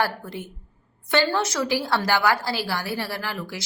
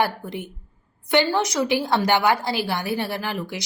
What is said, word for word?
તાજપુરી. ફિલ્મનું શૂટિંગ અમદાવાદ અને ગાંધીનગરના લોકેશન